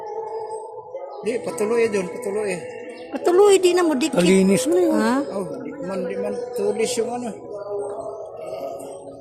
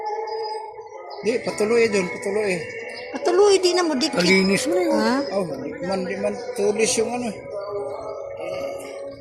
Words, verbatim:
Di, patuloy doon, patuloy. Patuloy din na mo dikit. Malinis mo yun. Ha? Oh, man, man, tulis yung ano.